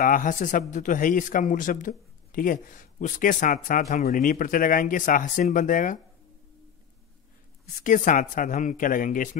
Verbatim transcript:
साहस शब्द तो है ही इसका मूल शब्द, ठीक है। उसके साथ साथ हम ऋणी प्रत्यय लगाएंगे, साहसिन बन जाएगा। इसके साथ साथ हम क्या लगाएंगे, इसमें